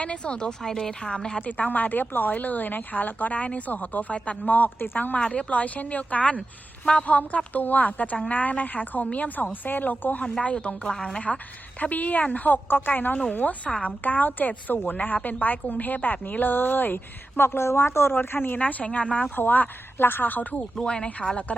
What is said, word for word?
ในส่วนตัวไฟ daytime นะคะติดตั้งมาเรียบร้อยเลยนะคะแล้วก็ได้ในส่วนของตัวไฟตัดหมอกติดตั้งมาเรียบร้อยเช่นเดียวกันมาพร้อมกับตัวกระจังหน้านะคะโครเมียมสองเส้นโลโก้ Honda อยู่ตรงกลางนะคะทะเบียนหกกไก่นหนูสามเก้าเจ็ดศูนย์นะคะเป็นป้ายกรุงเทพแบบนี้เลยบอกเลยว่าตัวรถคันนี้น่าใช้งานมากเพราะว่าราคาเขาถูกด้วยนะคะแล้วก็